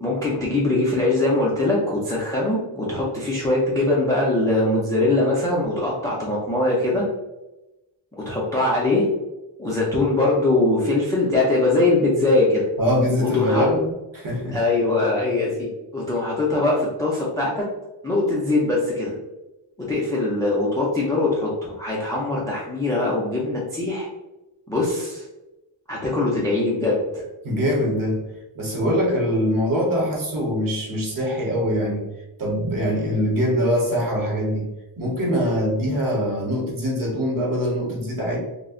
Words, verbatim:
ممكن تجيب رغيف العيش زي ما قلت لك وتسخنه وتحط فيه شوية جبن بقى الموتزاريلا مثلا، وتقطع طماطمايه كده وتحطها عليه، وزيتون برضو وفلفل، دي هتبقى زي البيتزاية كده. اه، بيتزا وتقوم حاط، الرقاق. ايوه هي دي، وتقوم حاططها بقى في الطاسة بتاعتك، نقطة زيت بس كده، وتقفل وتوطي النار وتحطه، هيتحمر تحميرة بقى والجبنة تسيح. بص، هتاكل وتدعيلي بجد. جامد ده. بس بقول لك الموضوع ده حاسه مش مش صحي قوي يعني. طب يعني الجبنة بقى السايحة والحاجات دي، ممكن اديها نقطة زيت زيتون بقى بدل نقطة زيت عادي؟